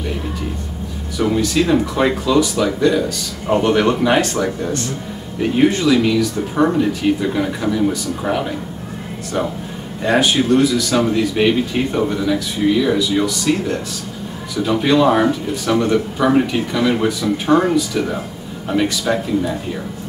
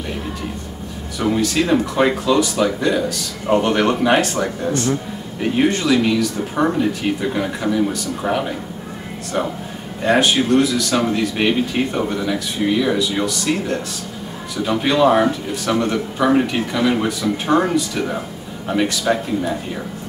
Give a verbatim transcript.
baby teeth. So when we see them quite close like this, although they look nice like this, mm-hmm. it usually means the permanent teeth are going to come in with some crowding. So as she loses some of these baby teeth over the next few years, you'll see this. So don't be alarmed if some of the permanent teeth come in with some turns to them. I'm expecting that here.